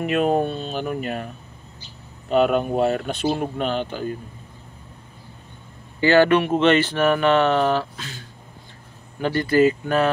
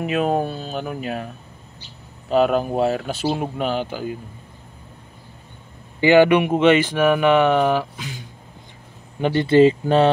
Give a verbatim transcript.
yung ano niya, parang wire nasunog na ata yun. Kaya doon ko guys na na na detect na